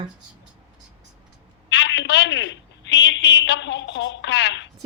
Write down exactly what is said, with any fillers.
อันเบิ้ลซีซีกับหกหกค่ะ